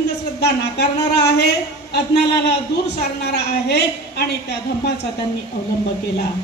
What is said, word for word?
अंधश्रद्धा नाकारणारा आहे, अज्ञानाला दूर सारणारा आहे आणि त्या धम्माचा त्यांनी अवलंब केला।